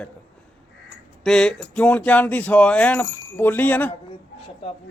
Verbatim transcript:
ਤੇ ਚੋਣ ਚਾਣ ਦੀ ਸੌ ਐਨ ਬੋਲੀ ਆ ਨਾ।